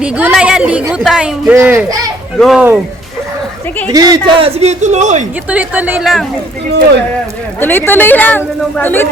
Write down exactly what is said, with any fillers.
Ligo na yan, ligo time. Okay, go. Sige, sige, sige, tuloy. Sige, tuloy-tuloy lang. Tuloy-tuloy lang. Tuloy